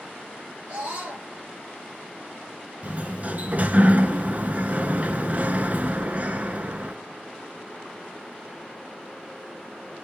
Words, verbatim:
(no speech)